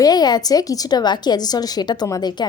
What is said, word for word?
হয়ে গেছে, কিছুটা বাকি আছে, চলো সেটা তোমাদেরকে